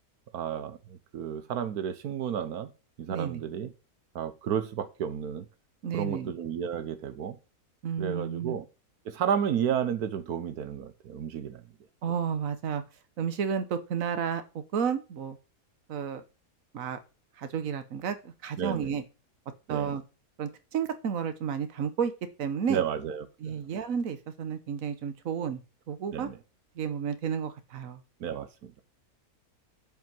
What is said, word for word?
아 그 사람들의 식문화나 이 네네. 사람들이 아 그럴 수밖에 없는 그런 네네. 것도 좀 이해하게 되고 그래 음. 가지고 이 사람을 이해하는 데 좀 도움이 되는 것 같아요 음식이라는 게 또. 어 맞아요. 음식은 또 그 나라 혹은 뭐 그 막 가족이라든가 그 네네. 가정의 네. 어떤 그런 특징 같은 거를 좀 많이 담고 있기 네 때문에 맞아요. 예 네. 이해하는 데 있어서는 굉장히 좀 좋은 도구가 네네. 어떻게 보면 되는 것 같아요. 네 맞습니다.